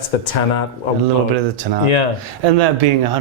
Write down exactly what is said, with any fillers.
the Tanat. A little bit of the Tanat. Yeah. And that being